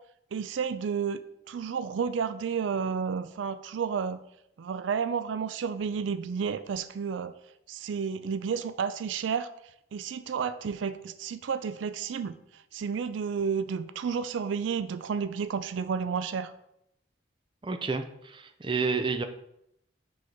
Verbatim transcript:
essaye de toujours regarder, euh, enfin toujours euh, vraiment vraiment surveiller les billets parce que euh, c'est les billets sont assez chers et si toi t'es flex- si toi t'es flexible, c'est mieux de de toujours surveiller et de prendre les billets quand tu les vois les moins chers. Ok. Et il y a